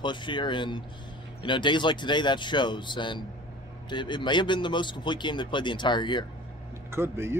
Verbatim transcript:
push here, and you know, days like today, that shows, and it, it may have been the most complete game they played the entire year. Could be.